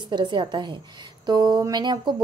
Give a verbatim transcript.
इस तरह से आता है। तो मैंने आपको